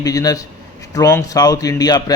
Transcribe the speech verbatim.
business strong south India